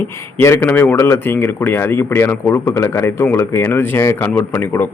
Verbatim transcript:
ஏற்கனவே உடலில் தீங்கிருக்கக்கூடிய அதிகப்படியான கொழுப்புகளை கரைத்து உங்களுக்கு எனர்ஜியாக கன்வெர்ட் பண்ணி கொடுக்கும்.